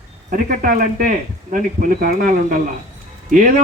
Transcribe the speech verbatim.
అరికట్టాలంటే దానికి కొన్ని కారణాలు ఉండాలా. ఏదో